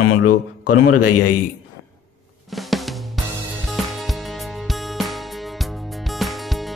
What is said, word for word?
గ్రామంలో కనుమరుగయ్యాయి.